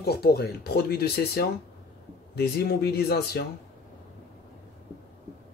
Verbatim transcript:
corporelle, produit de cession, des immobilisations,